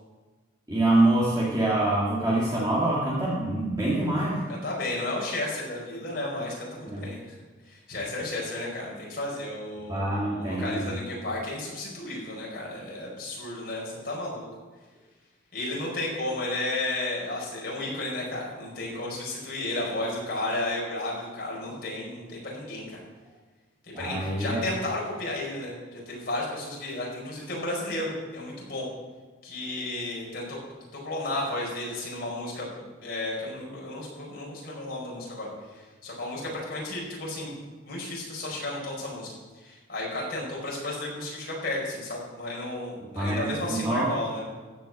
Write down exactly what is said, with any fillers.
E a moça que é a vocalista nova, ela canta bem demais. Canta bem, não é o Chester da vida, né? Mas canta muito É. bem. Chester é Chester, né, cara? Tem que fazer. Ah, não O tem. vocalista da Linkin Park é insubstituível, né, cara? É absurdo, né? Você tá maluco. Ele não tem como, ele é. Nossa, ele é um ícone, né, cara? Não tem como substituir ele, a voz do cara, é o grave do cara, não tem, não tem pra ninguém, cara. Tem pra ninguém. Já Aí, tentaram copiar ele, né? Já teve várias pessoas que. Inclusive tem um brasileiro, que é muito bom, que tentou, tentou clonar a voz dele, assim, numa música. É, que eu não, eu não, não consigo lembrar o nome da música agora. Só que é uma música praticamente, tipo assim, muito difícil o pessoal chegar no tom dessa música. Aí o cara tentou, parece que o brasileiro conseguiu chegar perto, assim, sabe? Mas não. Aí, mesmo assim não é igual, né?